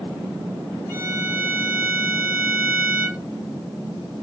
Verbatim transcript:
(no speech)